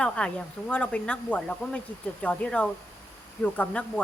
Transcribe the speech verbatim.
เราอ่ะอย่างสมมติว่าเราเป็นนักบวชเราก็มาจิตจดจ่อที่เราอยู่กับนักบวช